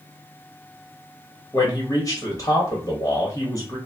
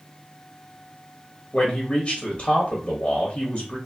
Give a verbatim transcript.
When he reached the top of the wall, he was